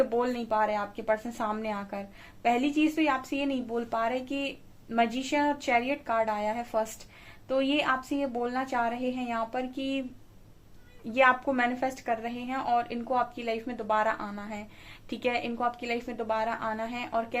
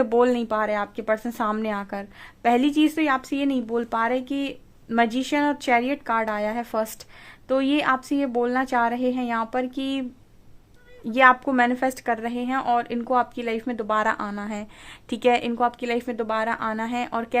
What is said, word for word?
बोल नहीं पा रहे आपके पर्सन सामने आकर। पहली चीज तो ये आपसे ये नहीं बोल पा रहे कि मैजिशियन और चैरियट कार्ड आया है फर्स्ट, तो ये आपसे ये बोलना चाह रहे हैं यहाँ पर कि ये आपको मैनिफेस्ट कर रहे हैं और इनको आपकी लाइफ में दोबारा आना है, ठीक है, इनको आपकी लाइफ में दोबारा आना है। और